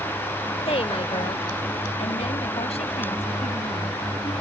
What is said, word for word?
Hey, my girl. And then the Toshi fans,